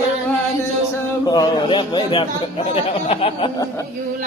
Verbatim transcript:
Oh, dapat, dapat, dapat.